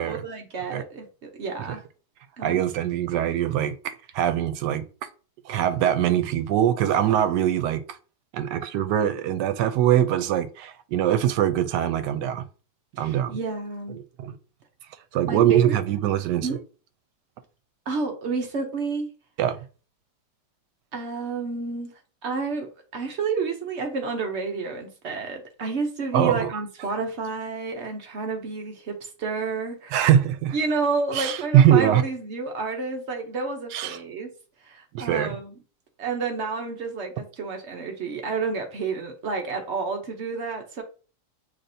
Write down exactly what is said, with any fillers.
that I get. It yeah. I understand the anxiety of like having to like have that many people because I'm not really like an extrovert in that type of way, but it's like, you know, if it's for a good time, like I'm down. I'm down. Yeah. So like, My what music favorite. have you been listening to? Oh, recently, Yeah. um, I actually recently I've been on the radio instead. I used to be like Oh. on Spotify and trying to be hipster, you know, like trying to find all Yeah. these new artists. Like that was a phase. Fair. Um, and then now I'm just like, that's too much energy. I don't get paid like at all to do that. So